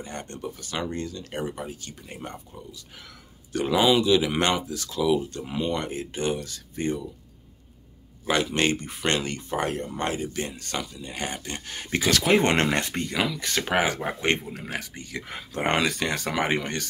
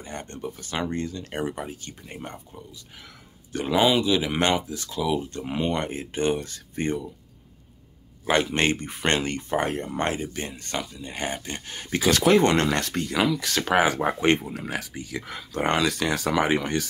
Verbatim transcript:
happen, but for some reason, everybody keeping their mouth closed. The longer the mouth is closed, the more it does feel like maybe friendly fire might have been something that happened. Because Quavo and them not speaking. I'm surprised why Quavo and them not speaking. But I understand somebody on his